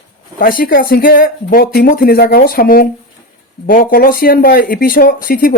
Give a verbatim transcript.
Kasika singke bo Timothy ni jagao samung bo Colossian by episode city